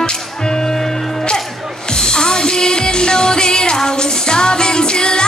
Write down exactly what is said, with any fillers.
I didn't know that I was starving till I